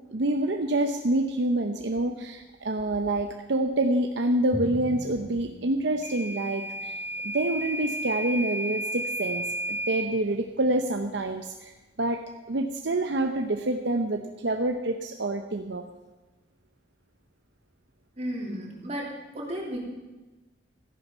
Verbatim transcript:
We wouldn't just meet humans, you know, uh, like totally, and the villains would be interesting. Like they wouldn't be scary in a realistic sense. They'd be ridiculous sometimes, but we'd still have to defeat them with clever tricks or teamwork. Hmm. But would they be